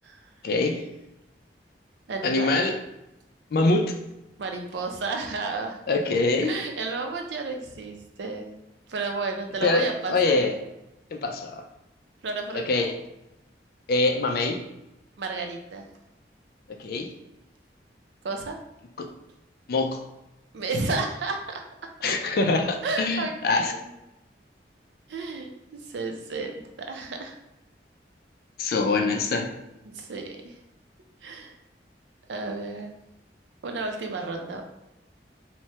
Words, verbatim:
Ok. Animal. Animal. Mamut. Mariposa. Ok. El mamut ya no existe. Pero bueno, te lo voy a Pero, pasar. oye, ¿qué pasó? Flora Ok. fruta. Eh, mamey. Margarita. Ok. Cosa. Co- Moco. Mesa. Ah, sí. Sesenta. Estuvo buena esta. Sí. A ver. Una última ronda.